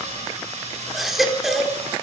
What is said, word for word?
(no speech)